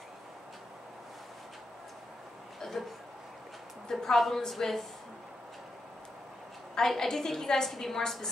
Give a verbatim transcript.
the, the problems with, I, I do think you guys could be more specific.